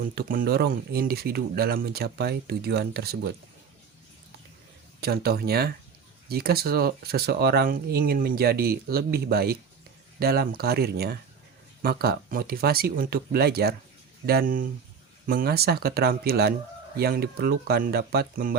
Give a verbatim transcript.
untuk mendorong individu dalam mencapai tujuan tersebut. Contohnya, jika sese- seseorang ingin menjadi lebih baik dalam karirnya, maka motivasi untuk belajar dan mengasah keterampilan yang diperlukan dapat membantu